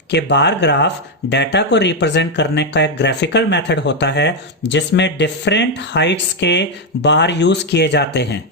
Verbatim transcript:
कि bar graph data को represent करने का एक ग्राफिकल मेथड होता है जिसमें डिफरेंट हाइट्स के बार यूज किए जाते हैं।